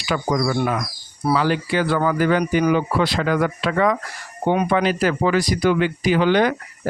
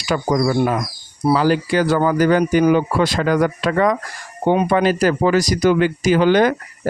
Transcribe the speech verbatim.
Disturb করবেন না। মালিককে জমা দিবেন তিন লক্ষ ষাট হাজার টাকা। কোম্পানিতে পরিচিত ব্যক্তি হলে